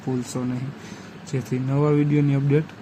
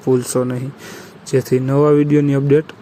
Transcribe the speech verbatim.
ભૂલશો નહીં, જેથી નવા વિડીયોની અપડેટ